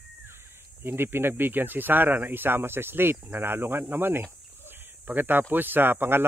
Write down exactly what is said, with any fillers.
Hindi pinagbigyan si Sarah na isama sa slate. Nanalo nga naman eh. Pagkatapos sa uh, pangalawa,